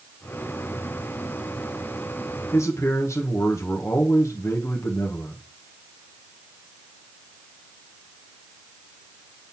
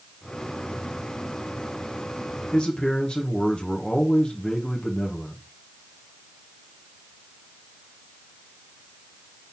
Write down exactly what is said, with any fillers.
His appearance and words were always vaguely benevolent.